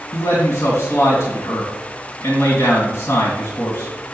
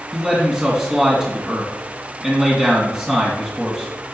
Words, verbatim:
he let himself slide to the earth and lay down beside his horse.